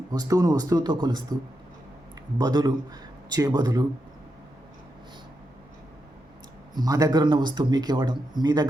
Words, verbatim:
వస్తువును వస్తువుతో కొలుస్తూ బదులు చే బదులు మా దగ్గర ఉన్న వస్తువు మీకు ఇవ్వడం, మీ దగ్గర